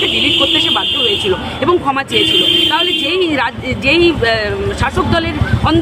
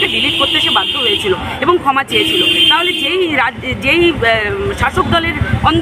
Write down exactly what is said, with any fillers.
Delete করতে সে বাধ্য হয়েছিল এবং ক্ষমা চেয়েছিল। তাহলে যেই যেই শাসক দলের